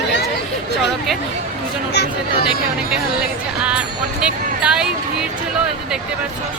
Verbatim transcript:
চড়কে দুজন উঠেছে, তো দেখে অনেকটাই ভালো লেগেছে। আর অনেকটাই ভিড় ছিল, এই যে দেখতে পাচ্ছ